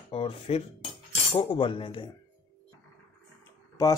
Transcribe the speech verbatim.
और फिर इसको उबलने दें।